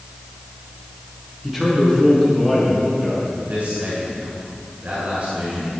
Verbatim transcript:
He turned her full to the light and looked at her. This second, that last vision,